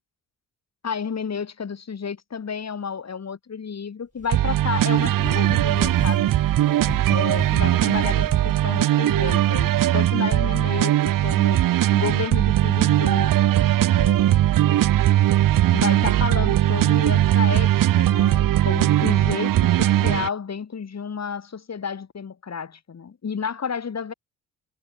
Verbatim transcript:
A Hermenêutica do Sujeito também é, uma, é um outro livro que vai tratar, é uma sabe? É, que vai trabalhar essa questão do sujeito, tanto na hermenêutica, como no governo do sujeito, vai estar falando sobre essa ética como sujeito social dentro de uma sociedade democrática, né? E na Coragem da